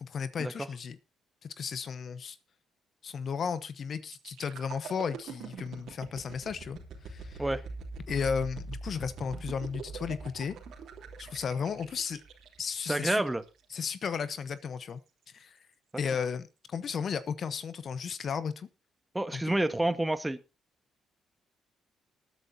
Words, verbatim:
comprenais pas et tout, je me D'accord. dis: «Peut-être que c'est son s son aura entre guillemets qui qui toque vraiment fort et qui veut me faire passer un message», tu vois? Ouais. Et hem, du coup, je reste pendant plusieurs minutes et tout à l'écouter. Je trouve ça vraiment en plus, c'est C'est c'est su agréable. c'est super relaxant, exactement, tu vois? Et OK. heu, qu'en plus, vraiment, il y a aucun son, tu entends juste l'arbre et tout. Oh, Donc excuse-moi, il y a trois un pour Marseille.